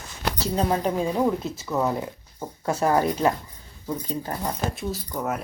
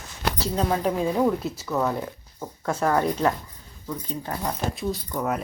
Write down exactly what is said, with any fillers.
చిన్న మంట మీదనే ఉడికించుకోవాలి. ఒక్కసారి ఇట్లా ఉడికిన తర్వాత చూసుకోవాలి.